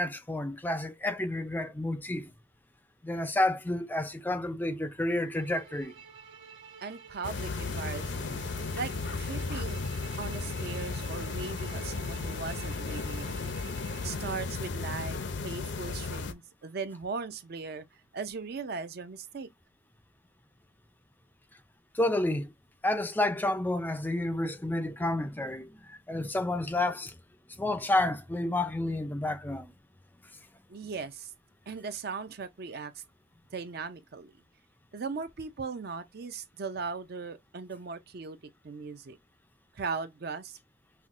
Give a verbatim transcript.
French horn, classic epic regret motif, then a sad flute as you contemplate your career trajectory. And public guitars, like tripping on the stairs or waving at someone who wasn't waving. Starts with light, playful strings, then horns blare as you realize your mistake. Totally. Add a slight trombone as the universe comedic commentary, and if someone laughs, small chimes play mockingly in the background. Yes, and the soundtrack reacts dynamically. The more people notice, the louder and the more chaotic the music. Crowd grasp.